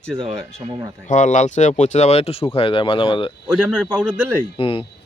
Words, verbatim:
পচে যাওয়ার সম্ভাবনা থাকে। হ্যাঁ লালচে পচে যাওয়া একটু শুকায় যায় মাঝে মাঝে। ওইটা আপনার পাউডার দিলেই হুম